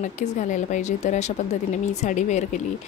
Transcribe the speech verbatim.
नक्कीच घालायला पाहिजे. तर अशा पद्धतीने मी साडी वेअर केली.